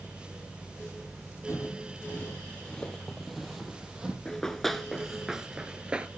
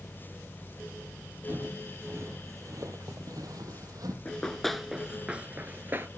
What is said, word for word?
(no speech)